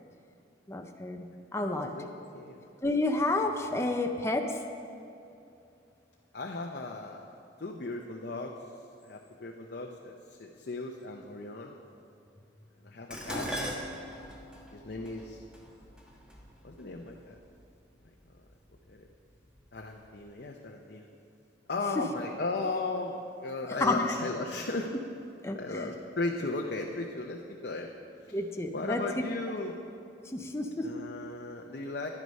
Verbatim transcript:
Love her a lot. Do you have uh, pets? I have uh, two beautiful dogs. I have two beautiful dogs, uh, Se- Zeus and Orion, and I have a cat. His name is what's the name of my cat? My God, I forget it. Tarantino. Yes, Tarantino. Oh my! Oh God! I lost. I lost. I lost. Three two. Okay, three two. Let's keep going. You too. What Let's about keep. you? Uh, do you like